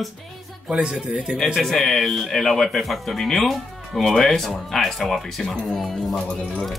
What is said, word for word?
¿Cuál es este? Este, este es el, el A W P Factory New. Como ves, está bueno. Ah, está guapísima. Como un mago del lore.